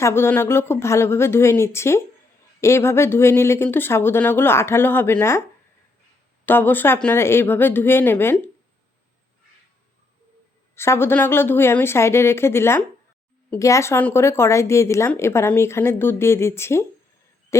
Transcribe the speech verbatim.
সাবুদানাগুলো খুব ভালোভাবে ধুয়ে নিচ্ছি। এইভাবে ধুয়ে নিলে কিন্তু সাবুদানাগুলো আঠালো হবে না, তো অবশ্যই আপনারা এইভাবে ধুয়ে নেবেন। সাবুদানাগুলো ধুয়ে আমি সাইডে রেখে দিলাম। গ্যাস অন করে কড়াই দিয়ে দিলাম। এবার আমি এখানে দুধ দিয়ে দিচ্ছি।